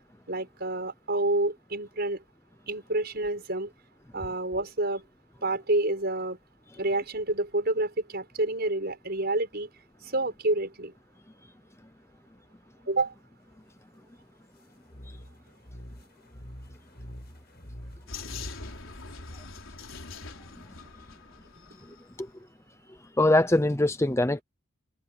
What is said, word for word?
like uh, how impre- impressionism uh, was a party is a reaction to the photography capturing a rela reality so accurately. Oh, that's an interesting connection.